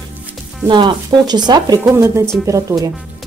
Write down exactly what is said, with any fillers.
на полчаса при комнатной температуре.